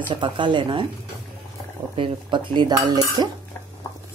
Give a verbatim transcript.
अच्छा पका लेना है और फिर पतली दाल लेके